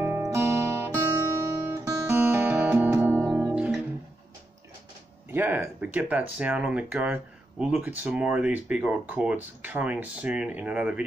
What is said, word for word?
Yeah, but get that sound on the go. We'll look at some more of these big old chords coming soon in another video.